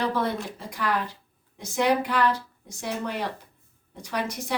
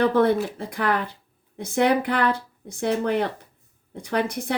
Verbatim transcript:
doubling the card, the same card, the same way up, the twenty-second